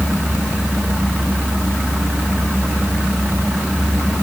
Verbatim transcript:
(no speech)